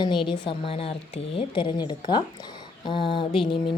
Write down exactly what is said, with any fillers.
നേടിയ സമ്മാനാർത്ഥിയെ തിരഞ്ഞെടുക്കാം. ദിനി